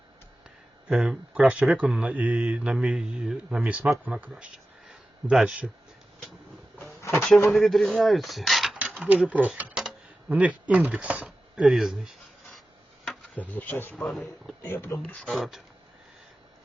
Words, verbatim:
Е, краще виконана і на мій, на мій смак вона краще. Далі. А чим вони відрізняються? Дуже просто. У них індекс різний. Так, зараз падає. Я прям буду шукати.